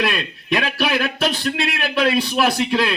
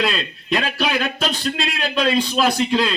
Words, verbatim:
எனக்காய் ரத்தம் சிந்தினீர் என்பதை விசுவாசிக்கிறேன்.